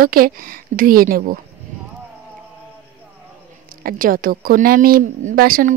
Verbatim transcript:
ওকে ধুয়ে নেব। আর যতক্ষণ আমি বাসন